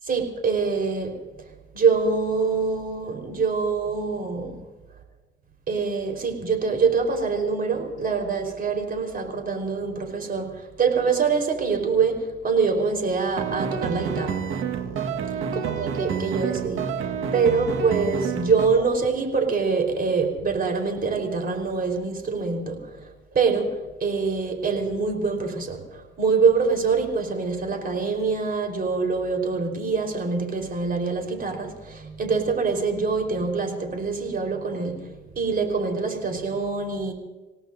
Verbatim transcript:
Sí, eh, yo, yo, eh, sí, yo te, yo te voy a pasar el número. La verdad es que ahorita me estaba acordando de un profesor, del profesor ese que yo tuve cuando yo comencé a, a tocar la guitarra, como que, que yo decidí. Pero pues yo no seguí porque eh, verdaderamente la guitarra no es mi instrumento, pero eh, él es muy buen profesor, muy buen profesor y pues también está en la academia, yo lo veo todos los días, solamente que él está en el área de las guitarras. Entonces, ¿te parece yo y tengo clase? ¿Te parece si yo hablo con él y le comento la situación y